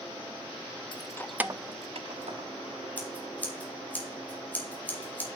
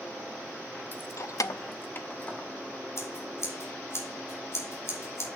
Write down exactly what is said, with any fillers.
(no speech)